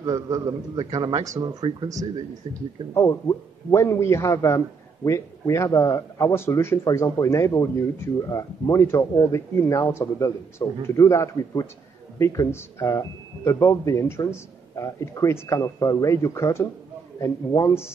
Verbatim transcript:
The, the, the, the kind of maximum frequency that you think you can... Oh, w when we have, um, we, we have a, our solution, for example, enable you to uh, monitor all the in and outs of a building. So mm-hmm. to do that, we put beacons uh, above the entrance. Uh, it creates kind of a radio curtain, and once